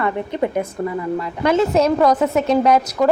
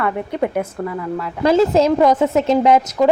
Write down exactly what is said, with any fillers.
ఆవిరికి పెట్టేసుకున్నాను అనమాట. మళ్ళీ సేమ్ ప్రాసెస్ సెకండ్ బ్యాచ్ కూడా